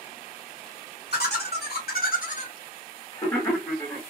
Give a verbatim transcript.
Thank you.